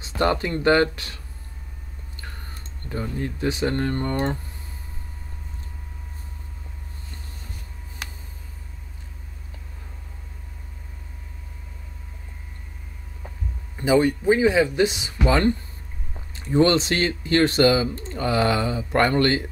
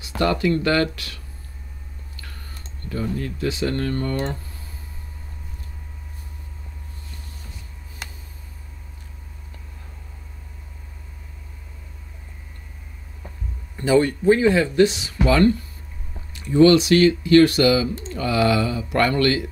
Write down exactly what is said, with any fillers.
starting that. You don't need this anymore. Now when you have this one, you will see here's a uh, primarily